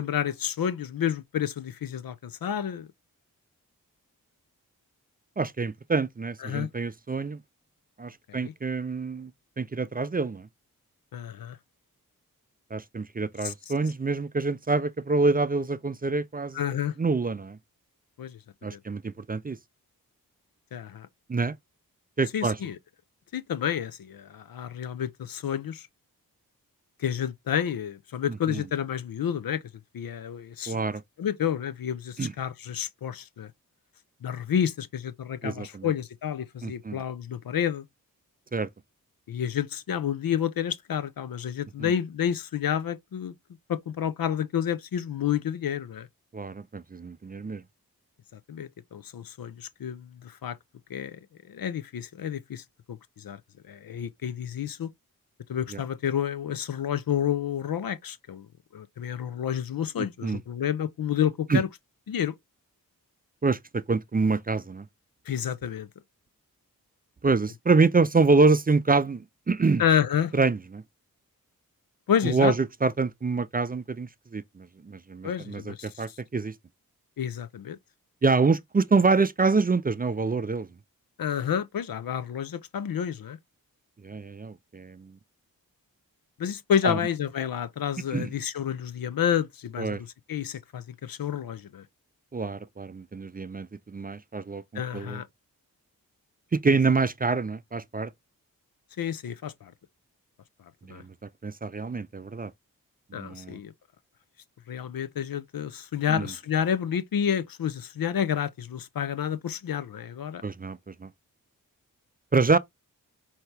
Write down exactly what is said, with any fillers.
lembrar esses sonhos, mesmo que pareçam difíceis de alcançar? Acho que é importante, né? Se a gente Aham. tem o sonho, acho que tem Ok. que, hum, tem que ir atrás dele, não é? Aham. Acho que temos que ir atrás de sonhos, mesmo que a gente saiba que a probabilidade deles acontecerem é quase Aham. nula, não é? Pois, Acho que é exatamente. muito importante isso, Aham. né? O que é que Sim, tu achas? sim. Sim, também é assim, há, há realmente sonhos que a gente tem, eh, principalmente quando a gente Uhum, era mais miúdo, né? Que a gente via esses, claro, principalmente eu, né? Víamos esses carros expostos na- nas revistas, que a gente arrancava as exatamente. folhas e tal, e fazia, Uhum, colávamos na parede, certo. e a gente sonhava, um dia vou ter este carro e tal, mas a gente Uhum, nem, nem sonhava que, que para comprar um carro daqueles é preciso muito dinheiro, não é? claro, é preciso muito dinheiro mesmo. Exatamente, então são sonhos que de facto que é, é difícil, é difícil de concretizar, quer dizer, é, é quem diz isso, eu também Yeah. gostava de ter o- esse relógio o Rolex, que é um, é- também era um relógio dos meus sonhos, mas o Uhum. problema é que o modelo que eu quero custa dinheiro. Pois, custa quanto como uma casa, não é? Exatamente. Pois, isso para mim então, são valores assim um bocado Aham. estranhos, não é? Pois, Um exato. relógio custar tanto como uma casa é um bocadinho esquisito, mas, mas, mas, Pois, mas o que é facto é mas, que existem. exatamente. E há uns que custam várias casas juntas, não é? O valor deles. Não é? Aham, pois há, há relógios a custar milhões, não é? Yeah, yeah, yeah, o que é. Mas isso depois já Pá, vai, já vai lá atrás, adiciona-lhe os diamantes e mais não pois, sei o quê, isso é que faz encarecer o relógio, não é? claro, claro, metendo os diamantes e tudo mais, faz logo com que ele Aham, fique ainda mais exatamente. caro, não é? Faz parte. Sim, sim, faz parte. Faz parte, não É, é? mas dá que pensar realmente, é verdade. Não, Não. sim, epá, isto realmente a gente sonhar, Hum, sonhar é bonito e é, costuma dizer, sonhar é grátis, não se paga nada por sonhar, não é? Agora, Pois não, pois não. Para já,